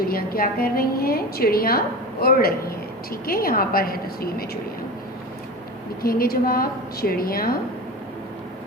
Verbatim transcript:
चिड़िया क्या कर रही हैं? चिड़िया उड़ रही हैं। ठीक है, यहाँ पर है तस्वीर में चिड़िया। लिखेंगे जवाब चिड़िया